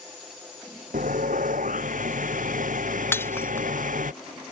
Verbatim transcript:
(no speech)